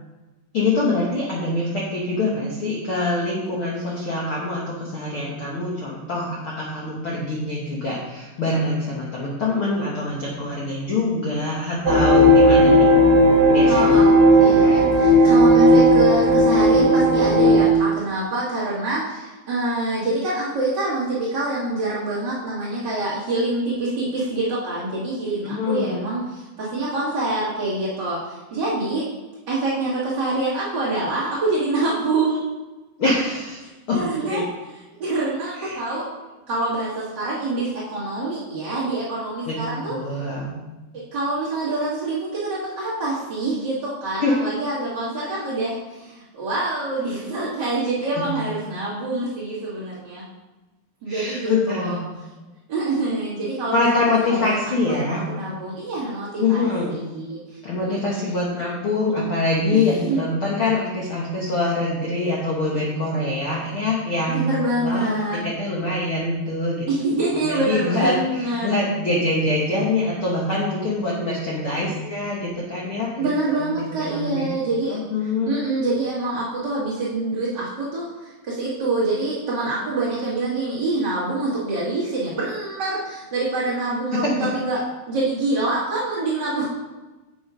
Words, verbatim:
Ini tuh berarti ada efeknya juga nggak sih ke lingkungan sosial kamu atau keseharian kamu? Contoh, apakah kamu perginya juga barengan sama temen-temen atau ngajak keluarga juga atau gimana nih biasanya? Oke. Kalau ngefek ke keseharian pasti ada ya, Kak. Kenapa? Karena, eee, jadi kan aku itu emang tipikal yang jarang banget namanya kayak healing tipis-tipis gitu kan. Jadi healing aku ya Mhm. emang pastinya konser kayak gitu. Jadi efeknya ke keseharian aku adalah aku jadi nabung. Karena Oke, karena aku tahu kalau bahasa sekarang in this economy ya, di ekonomi sekarang tuh betul. Eee, kalau misalnya dua ratus ribu kita dapat apa sih gitu kan, apalagi harga konser kan udah wow gitu kan, jadi emang harus nabung sih sebenarnya. Jadi gitu. Betul. Jadi kalau Malah misalnya keseharian termotivasi aku emang ya? aku nabung iya Mhm. motivasi, Termotivasi buat nabung, gitu. apalagi yang nonton kan artis-artis luar negeri atau boyband Korea ya, yang Bener wah banget. tiketnya lumayan tuh gitu. Jadi Bener buat banget. buat jajan-jajannya atau bahkan mungkin buat merchandise-nya gitu kan ya, Bener gitu banget, Kak, film-filmnya. iya. Jadi Mhm. mhm, jadi emang aku tuh habisin duit aku tuh ke situ. Jadi teman aku banyak yang bilang gini, "Ih, nabung untuk dihabisin." Ya bener, daripada nabung-nabung tapi nggak jadi gila kan mending nabung